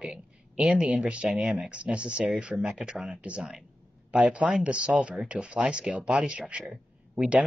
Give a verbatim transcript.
and the inverse dynamics necessary for mechatronic design. By applying this solver to a fly-scale body structure, we demonstrate